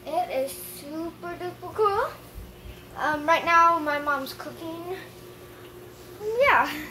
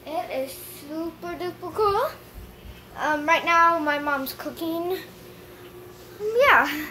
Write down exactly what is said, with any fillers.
It is super duper cool. Um, right now my mom's cooking. Yeah,